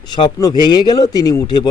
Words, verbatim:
স্বপ্ন ভেঙে গেল, তিনি উঠে